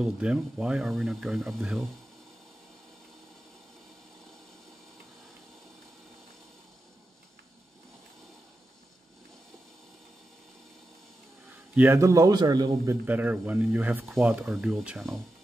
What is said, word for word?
Damn it, why are we not going up the hill? Yeah, the lows are a little bit better when you have quad or dual channel.